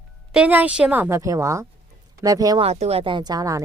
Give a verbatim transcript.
။တင်ချိုင်းရှင်းမမဖေးဝါမဖေးဝါသူ့အတန်ကြားတာ